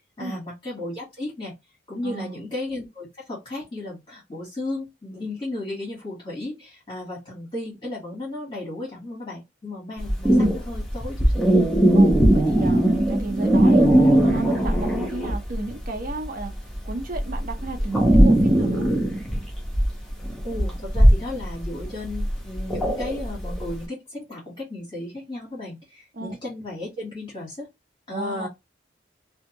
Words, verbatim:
À, Ừm. mặc cái bộ giáp thiết nè, cũng như là Ờ. những cái người phép thuật khác như là bộ xương, những cái người, kiểu kiểu như, phù thủy, à, và thần tiên, ý là vẫn nó nó đầy đủ cái chổng luôn đó bạn, nhưng mà mang màu sắc nó hơi tối chút xíu. Ồ, vậy thì, ờ, cái thế giới đó thì không biết là bạn nhận thấy thế nào từ những cái, a, gọi là, cuốn truyện bạn đọc hay là từ những cái bộ phim được? Ồ, thật ra thì nó là dựa trên, ừm, những cái, ơ, mọi người những cái sáng tạo của các nghệ sĩ khác nhau đó bạn, những Ừm. cái tranh vẽ trên Pinterest á. Ờ. Ờ.